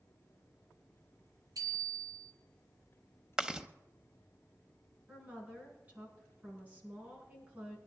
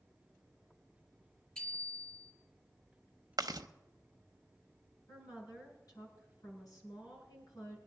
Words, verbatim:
Her mother took from a small enclosure